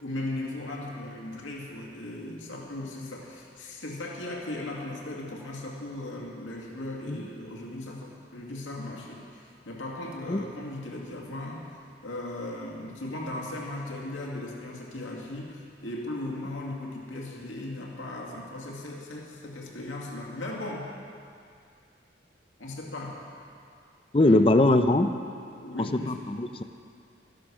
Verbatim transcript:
ou même niveau entre une griffe, et ça peut aussi ça. C'est ça qui a créé l'atmosphère de confiance pour euh, les joueurs et aujourd'hui ça peut ça marcher. Mais par contre, euh, comme je te l'ai dit avant, euh, souvent dans ces matchs, il y a de l'expérience qui agit et pour le moment au niveau du P S G, il n'y a pas encore cette, cette, cette, cette expérience-là. Mais bon, on ne sait pas. Oui, le ballon est rond, on ne sait pas.